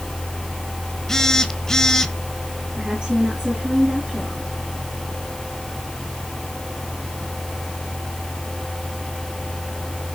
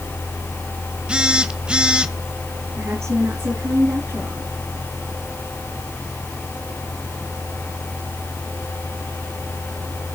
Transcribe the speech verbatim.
Perhaps you're not so kind after all.